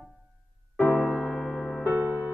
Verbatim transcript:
(no speech)